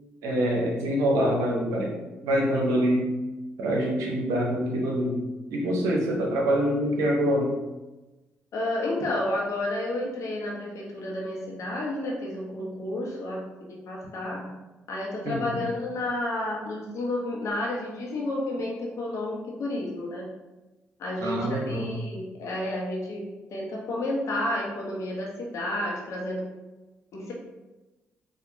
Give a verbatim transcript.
é, desenrolar, vai, vai, vai dando ali para a gente lidar com aquilo ali. E você, você está trabalhando com o que agora? Ah, então, agora eu entrei na prefeitura da minha cidade, né? Fiz um concurso lá, consegui passar. Aí eu estou Uhum. trabalhando na, no desenvolvi na área de desenvolvimento econômico e turismo, né? A Ah, gente legal. ali, é, a gente tenta fomentar a economia da cidade, trazendo